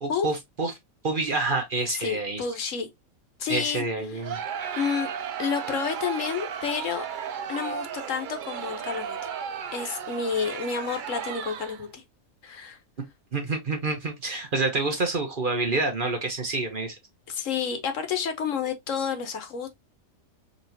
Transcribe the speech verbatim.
Pu- Pu- Puff, puff, puffy, ajá, ese de sí, ahí. Puffy. Ese Sí, de ahí. mm, lo probé también, pero no me gustó tanto como el Call of Duty. Es mi, mi amor platónico el Call of Duty. O sea, te gusta su jugabilidad, ¿no? Lo que es sencillo, me dices. Sí, aparte ya como de todos los ajustes.